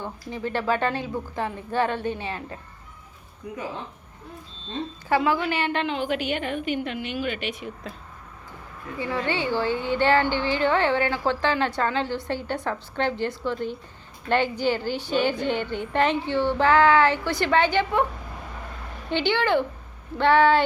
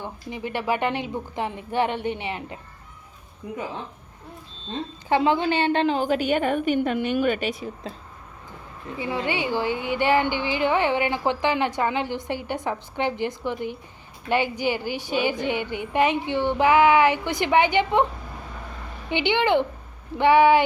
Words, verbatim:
నీ బిడ్డ బఠానీలు బుక్కుతాంది గారెలు తినే అంటే కమ్మగునే అంటాను ఒకటి ఇయర్ అది తింటాను నేను కూడా టేస్ట్ చూస్తాను తినోర్రి ఇగో ఇదే అండి వీడియో ఎవరైనా కొత్త నా ఛానల్ చూస్తే గిట్ట subscribe చేసుకోర్రి like చేయర్రి share చేయర్రి thank you bye Kushi bye చెప్పు ఇటు బాయ్